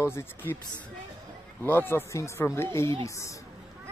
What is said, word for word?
It keeps lots of things from the eighties.